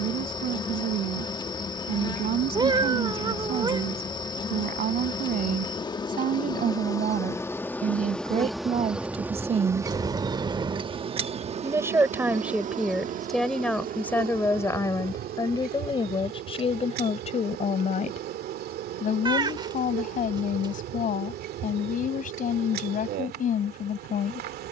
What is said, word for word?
Lotus Grove was relieved, and the drums and trumpets of soldiers, who were out on parade, sounded over the water, and gave great life to the scene. In a short time she appeared, standing out from Santa Rosa Island, under the lee of which she had been hove to all night. The wind had hauled ahead near the squall, and we were standing directly in for the point.